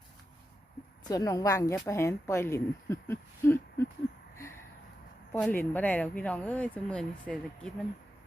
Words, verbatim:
ส่วนน้องว่างอย่าไปแหนปล่อยหลิน ปล่อยหลินบ่ได้แล้วพี่น้องเอ้ยสมือนี่เศรษฐกิจมัน